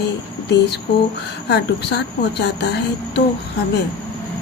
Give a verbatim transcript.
देश को नुकसान पहुंचाता है तो हमें